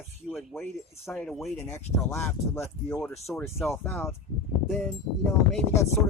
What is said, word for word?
if you had waited, decided to wait an extra lap to let the order sort itself out, then, you know, maybe that sort of